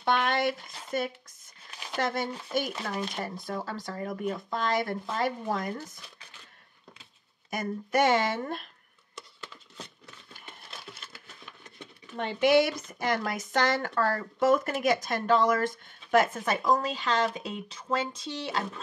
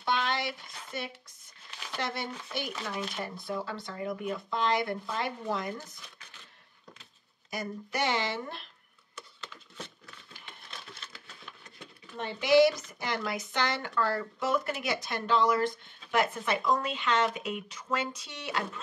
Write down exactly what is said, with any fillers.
five, six, seven, eight, nine, ten. So I'm sorry, it'll be a five and five ones. And then my babes and my son are both going to get ten dollars. But since I only have a twenty, I'm